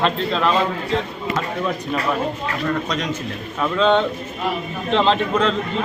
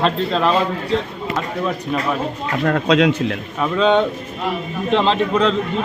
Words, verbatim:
হাড্ডিটার আওয়াজ হচ্ছে, হাঁটতে পারছি না পারে। আপনারা কজন ছিলেন? আমরা দুটা মাটি পোড়ার